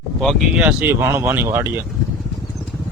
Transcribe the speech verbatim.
પગી ગયા છે ભાણભાની વાડીએ.